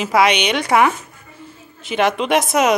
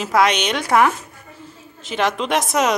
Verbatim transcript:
Limpar ele, tá? Tirar toda essa